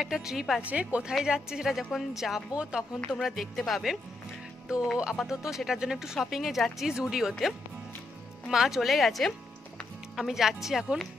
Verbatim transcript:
একটা ট্রিপ আছে, কোথায় যাচ্ছে সেটা যখন যাব তখন তোমরা দেখতে পাবে। তো আপাতত সেটার জন্য একটু শপিংয়ে যাচ্ছি জুডিওতে। মা চলে গেছে, আমি যাচ্ছি এখন